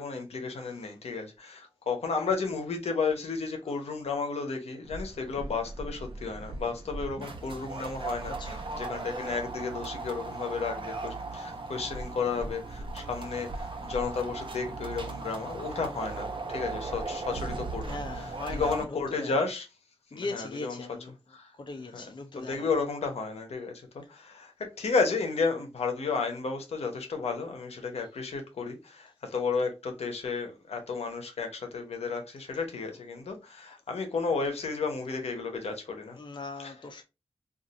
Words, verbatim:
কোনো ইমপ্লিকেশনের নেই, ঠিক আছে? কখন আমরা যে মুভিতে বা ওয়েব সিরিজে যে কোর্টরুম ড্রামাগুলো দেখি, জানিস তো এগুলো বাস্তবে সত্যি হয় না। বাস্তবে ওরকম কোর্টরুম ড্রামা হয় না, যেখানটা কিনা একদিকে দোষীকে ওরকম ভাবে রাখবে, কোয়েশ্চেনিং করা হবে, সামনে জনতা বসে দেখবে, ওইরকম ড্রামা ওটা হয় না, ঠিক আছে? সচরিত কোর্ট, তুই কখনো কোর্টে যাস? গিয়েছি গিয়েছি কোর্টে গিয়েছি, তো দেখবি ওরকমটা হয় না, ঠিক আছে? তো ঠিক আছে, ইন্ডিয়া ভারতীয় আইন ব্যবস্থা যথেষ্ট ভালো, আমি সেটাকে অ্যাপ্রিসিয়েট করি। এত বড় একটা দেশে এত মানুষকে একসাথে বেঁধে রাখছে, সেটা ঠিক আছে, কিন্তু আমি কোনো ওয়েব সিরিজ বা মুভি দেখে এগুলোকে জাজ করি না। না তো